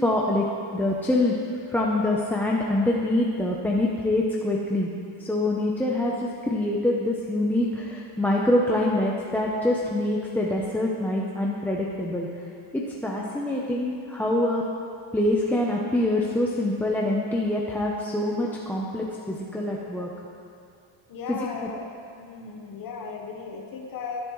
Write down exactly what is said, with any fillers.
saw like the chill from the sand underneath uh, penetrates quickly. So nature has just created this unique microclimates that just makes the desert nights unpredictable. It's fascinating how a place can appear so simple and empty yet have so much complex physical at work. Yeah, Physical. I, mhm, yeah, I agree. I think I